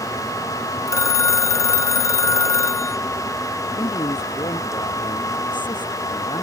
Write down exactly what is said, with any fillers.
Indians warned about him, insisted on